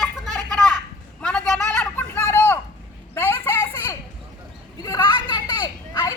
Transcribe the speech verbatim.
ఇక్కడ మన జనాలు అనుకుంటున్నారు దయచేసి ఇది రాంగ్ అండి.